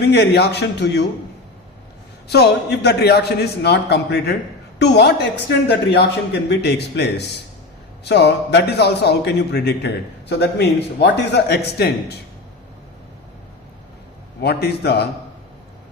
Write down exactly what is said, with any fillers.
giving a reaction to you. So if that reaction is not completed, to what extent that reaction can be takes place? So that is also how can you predict it. So that means what is the extent? What is the